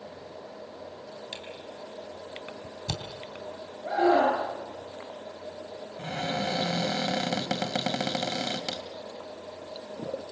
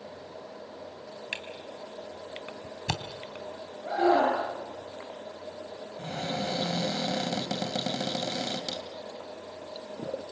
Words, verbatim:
(no speech)